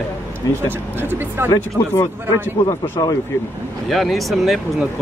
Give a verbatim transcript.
Niste? Treći put, treći put vas spašavaju u firmi. Ja nisam nepoznat